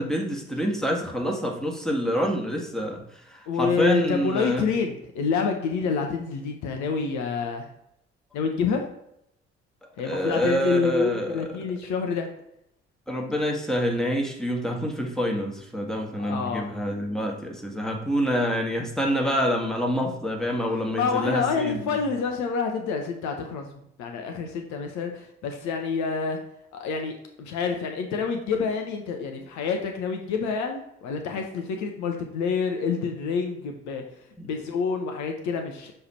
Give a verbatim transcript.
بيلد سترينث عايز اخلصها في نص الرن لسه حرفيا. طب ولاي ترين اللعبه الجديده اللي هتنزل دي انت ناوي ناوي تجيبها؟ هي المفروض هتنزل ثلاثين الشهر ده. ربنا يسهل نعيش اليوم ده، هكون في الفاينلز فدوت انا اه بجيبها دلوقتي اساسا. هكون يعني هستنى بقى لما لما افضى فاهم، او لما ما هو ينزل لها احنا اه يعني السيل. الفاينلز مثلا ولا هتبدا ستة هتخلص يعني اخر ستة مثلا، بس يعني آه، يعني مش عارف يعني انت ناوي تجيبها يعني انت يعني في حياتك ناوي تجيبها يعني، ولا انت حاسس ان فكره مالتي بلاير الدن رينج بزون وحاجات كده مش